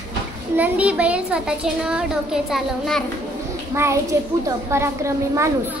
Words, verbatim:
नंदी बैल स्वतःचे न डोके चालवणार. मायेचे पूत पराक्रमी माणूस.